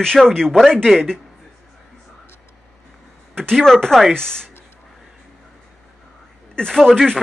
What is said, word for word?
to show you what I did for T. Rowe Price is full of douchebags.